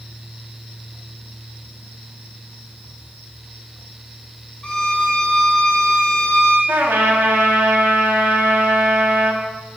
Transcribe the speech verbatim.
(no speech)